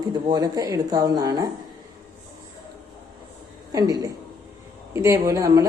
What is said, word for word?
ഇതുപോലൊക്കെ എടുക്കാവുന്നതാണ്. കണ്ടില്ലേ? ഇതേപോലെ നമ്മൾ